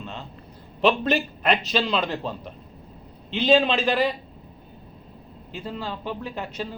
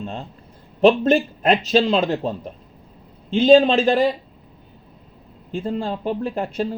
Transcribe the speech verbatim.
Public action ಮಾಡಬೇಕು ಅಂತ. ಇಲ್ಲೇನು ಮಾಡಿದ್ದಾರೆ, ಇದನ್ನು ಪಬ್ಲಿಕ್ ಆ್ಯಕ್ಷನ್